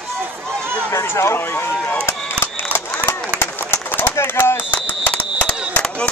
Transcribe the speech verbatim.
Okay, guys.